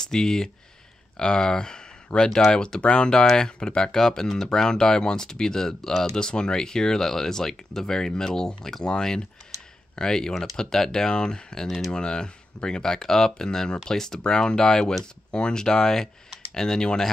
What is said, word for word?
the uh, red die with the brown die, put it back up, and then the brown die wants to be the uh, this one right here that is like the very middle like line. All right, you want to put that down, and then you want to bring it back up, and then replace the brown die with orange die, and then you want to